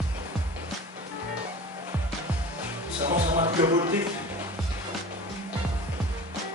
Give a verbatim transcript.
Sama-sama tiga puluh detik.